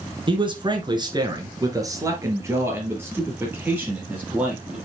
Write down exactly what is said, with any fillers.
He was frankly staring, with a slackened jaw and with stupefaction in his glance.